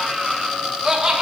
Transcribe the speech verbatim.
(no speech)